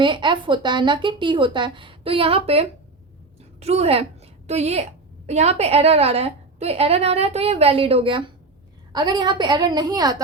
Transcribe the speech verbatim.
में एफ होता है ना कि टी होता है। तो यहाँ पे ट्रू है, तो ये यहाँ पे एरर आ रहा है, तो एरर आ रहा है तो ये वैलिड हो गया। अगर यहाँ पे एरर नहीं आता